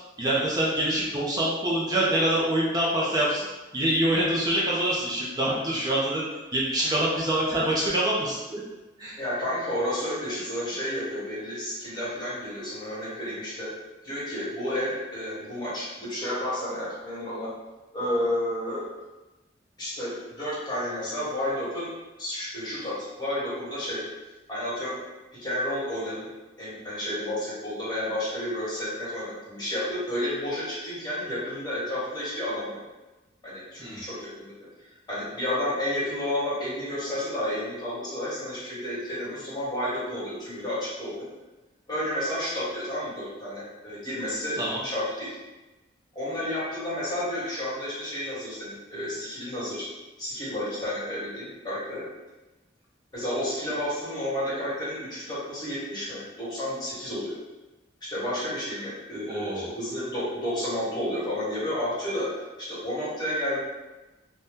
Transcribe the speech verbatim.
İleride sen gelişip doksanlık olunca ne kadar oyun ne yaparsa yapsın, yine iyi oynadığın sürece kazanırsın. Şimdi daha dur şu anda da yetmiş kalan bir zahmet her maçta kazanmasın. Ya kanka orası öyle işte sana şey yapıyor, belli skill'ler falan geliyor. Sana örnek vereyim işte. Diyor ki bu ev, e, bu maç, bu şey yaparsan eğer, benim ona e, işte dört tane mesela wide open şut at. Wide open'da şey, hani atıyorum pick and roll oynadım. En şey basketbolda veya başka bir böyle setnet oynattım, bir şey yaptım. Böyle bir boşa çıktıyken yakında etrafında hiçbir adam yok. Hani çünkü hmm. çok yakında. Hani bir adam en yakın olan adam elini gösterse dahi, elini kaldırsa dahi sana hiçbir şekilde etki edemiyor. O zaman wide open oluyor, tüm biri açıkta oluyor. Önce mesela şut atıyor, tamam mı? dört tane e, girmesi tamam. Şart değil. Onları yaptığında mesela diyor ki şu anda işte şeyin hazır senin, e, skill'in hazır. Skill var iki tane verebildiğin karakterin. Mesela o skill'e bastığında normalde karakterin üç yüz atması yetmiş mi? doksan sekiz oluyor. İşte başka bir şey mi? Ee, hızlı doksan altı oluyor falan diye böyle artıyor da işte o noktaya gel